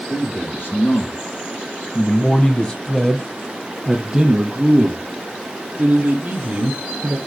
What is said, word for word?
ten days, no. In the morning is bread, at dinner gruel, and in the evening